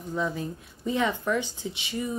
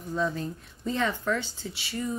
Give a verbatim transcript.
loving. We have first to choose